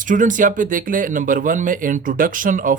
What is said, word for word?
students यहाँ पे देख ले, नंबर वन में इंट्रोडक्शन ऑफ